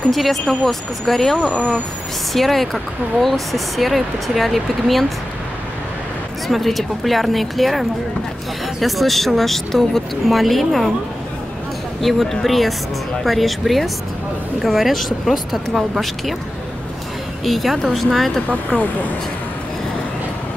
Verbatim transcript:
Интересно, воск сгорел, серые, как волосы, серые, потеряли пигмент. Смотрите, популярные эклеры. Я слышала, что вот малина и вот Брест, Париж-Брест, говорят, что просто отвал башки. И я должна это попробовать.